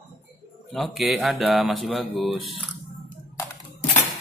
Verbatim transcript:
Oke, ada, masih bagus.